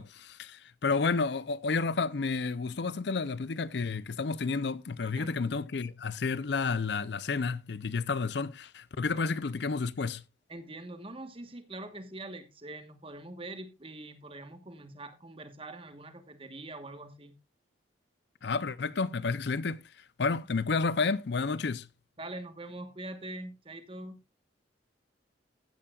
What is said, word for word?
Pero bueno, o- o- oye Rafa, me gustó bastante la, la plática que, que estamos teniendo, pero fíjate que me tengo que hacer la, la, la cena, ya, ya ya es tardezón, pero ¿qué te parece que platiquemos después? Entiendo. No, no, sí, sí, claro que sí, Alex. Eh, nos podremos ver y, y podríamos comenzar, conversar en alguna cafetería o algo así. Ah, perfecto, me parece excelente. Bueno, te me cuidas, Rafael, buenas noches. Dale, nos vemos, cuídate, chaito.